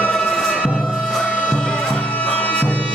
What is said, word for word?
(no speech)